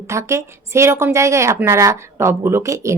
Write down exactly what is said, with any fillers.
থাকে সেই রকম জায়গায় আপনারা টবগুলোকে